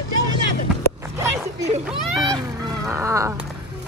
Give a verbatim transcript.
Ah.